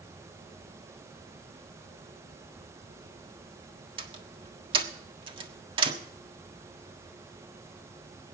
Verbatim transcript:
(no speech)